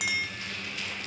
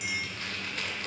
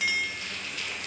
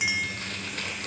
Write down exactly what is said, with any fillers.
(no speech)